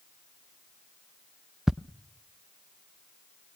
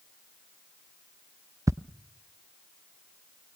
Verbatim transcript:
(no speech)